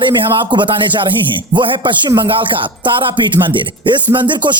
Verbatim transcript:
में हम आपको बताने जा रहे हैं वो है पश्चिम बंगाल का तारापीठ मंदिर। इस मंदिर को